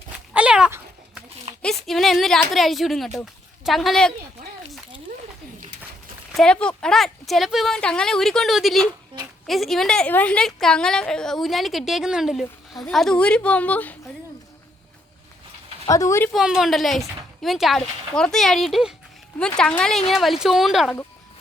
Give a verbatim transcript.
അല്ലേടാ? ഇവനെ എന്ന് രാത്രി അഴിച്ചുവിടും കേട്ടോ. ചങ്ങല ചിലപ്പോൾ എടാ ചിലപ്പോൾ ഇവൻ ചങ്ങല ഊരിക്കൊണ്ട് പോകത്തില്ലേ? ഇവൻ്റെ ഇവൻ്റെ ചങ്ങല ഊഞ്ഞാൽ കെട്ടിയേക്കുന്നുണ്ടല്ലോ, അത് ഊരി പോകുമ്പോൾ അത് ഊരി പോകുമ്പോൾ ഉണ്ടല്ലോ ഇവൻ ചാടും. പുറത്ത് ചാടിയിട്ട് ഇവൻ ചങ്ങല ഇങ്ങനെ വലിച്ചുകൊണ്ട് നടക്കും.